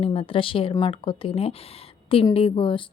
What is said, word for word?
ನಿಮ್ಮ ಹತ್ರ ಶೇರ್ ಮಾಡ್ಕೋತೀನಿ. ತಿಂಡಿಗೋಸ್